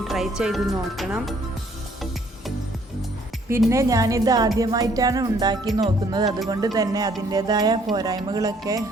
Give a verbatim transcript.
Try ചെയ്ത് നോക്കണം. പിന്നെ ഞാനിത് ആദ്യമായിട്ടാണ് ഉണ്ടാക്കി നോക്കുന്നത്, അതുകൊണ്ട് തന്നെ അതിൻ്റേതായ പോരായ്മകളൊക്കെ